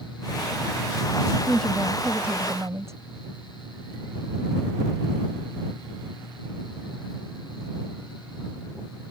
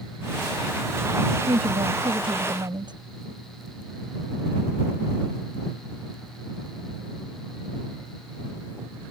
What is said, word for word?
You can go hesitate a moment.